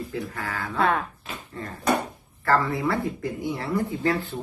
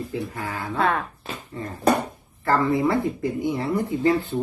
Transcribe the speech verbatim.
เป็นหาเนาะค่ะกรรมนี่มันสิเป็นอีหยังมันสิเป็นศู